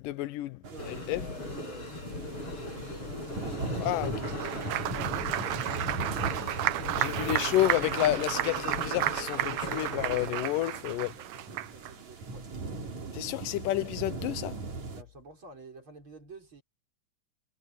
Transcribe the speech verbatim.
W F. Ah, ok. J'ai vu les chauves avec la, la cicatrice bizarre qui se sont fait tuer par euh, des wolves. Euh, ouais. T'es sûr que c'est pas l'épisode deux, ça? cent pour cent, la fin de l'épisode deux, c'est...